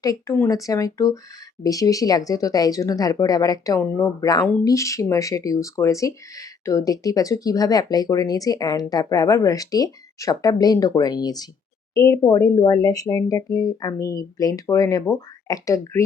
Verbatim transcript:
একটু মনে হচ্ছে আমার একটু বেশি বেশি লাগছে, তো তাই জন্য তারপরে আবার একটা অন্য ব্রাউনিশ শিমার শেড ইউজ করেছি। তো দেখতেই পাচ্ছ কীভাবে অ্যাপ্লাই করে নিয়েছি, অ্যান্ড তারপর আবার ব্রাশ দিয়ে সবটা ব্লেন্ডও করে নিয়েছি। এরপরে লোয়ার ল্যাশ লাইনটাকে আমি ব্লেন্ড করে নেব একটা গ্রিন